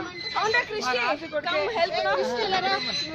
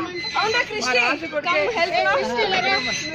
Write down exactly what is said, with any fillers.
అవునా Krishna, come help